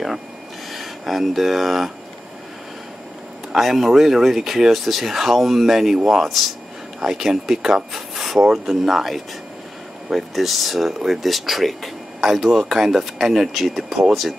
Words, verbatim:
here. And uh, I am really really curious to see how many watts I can pick up for the night with this uh, with this trick. I'll do a kind of energy deposit